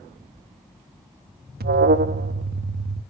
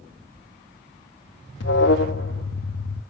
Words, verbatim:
(no speech)